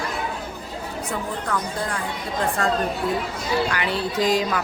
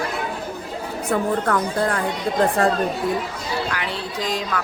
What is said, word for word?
समोर काउंटर आहे, तिथे प्रसाद भेटतील आणि इथे